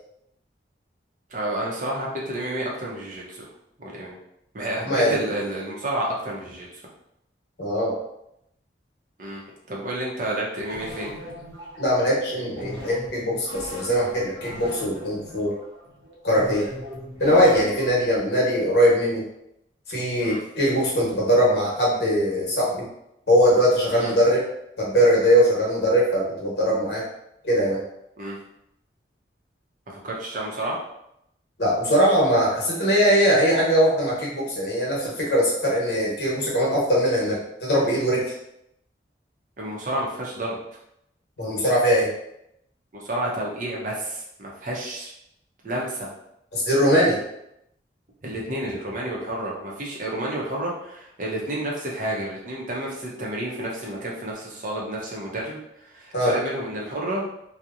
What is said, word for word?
آه، انا الصراحه حبيت الام ام اي اكتر من الجيجيتسو والام حبيت ال- اشمعنى؟ ال- المصارعه اكتر من الجيجيتسو. اه. امم طب قول لي انت لعبت ام ام اي فين؟ لا ما لعبتش ام ام اي، لعبت كيك بوكس بس، بس زي ما حكيت لك كيك بوكس وكونغ فو كاراتيه في نوادي، يعني في نادي جنب نادي قريب مني. في امم كيك بوكس كنت بتدرب مع حد صاحبي، هو دلوقتي شغال امم مدرب تربية رياضية وشغال مدرب، فكنت بتدرب معاه كده يعني. امم ما فكرتش تعمل مصارعه؟ لا بصراحة ما حسيت إن هي هي هي حاجة واحدة مع كيك بوكس، يعني هي نفس الفكرة، بس الفرق إن الكيك بوكس كمان أفضل منها إنك تضرب بإيد ورجل. المصارعه ما فيهاش ضرب. والمصارعة فيها إيه؟ مصارعه توقيع بس ما فيهاش لمسه. بس دي الروماني. الاثنين الروماني والحره، ما فيش الروماني والحره. الاثنين نفس الحاجه، الاثنين بتعمل نفس التمرين في نفس المكان في نفس الصاله بنفس المدرب. الفرق اه. بينهم ان الحره